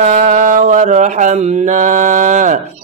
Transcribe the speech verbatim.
وارحمنا